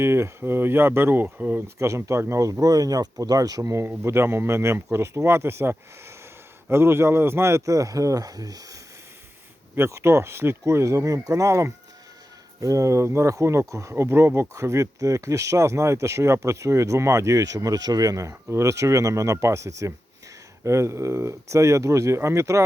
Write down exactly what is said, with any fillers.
І я беру, скажімо так, на озброєння, в подальшому будемо ми ним користуватися. Друзі, але знаєте, як хто слідкує за моїм каналом, на рахунок обробок від кліща, знаєте, що я працюю двома діючими речовинами, речовинами на пасіці. Це є, друзі, амітрат.